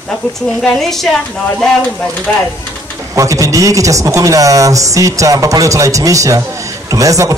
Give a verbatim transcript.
na kutuunganisha na wadau mbalimbali. Kwa kipindi hiki cha siku kumi na sita ambapo leo tunahitimisha, tumeweza